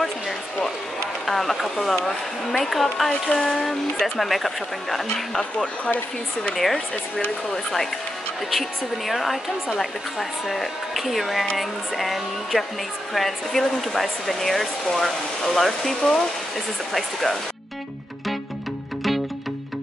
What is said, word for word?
And then I bought um, a couple of makeup items. That's my makeup shopping done. I've bought quite a few souvenirs. It's really cool. It's like the cheap souvenir items are like the classic key rings and Japanese prints. If you're looking to buy souvenirs for a lot of people, this is the place to go.